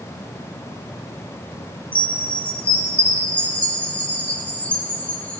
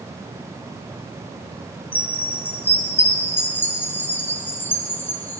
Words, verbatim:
(no speech)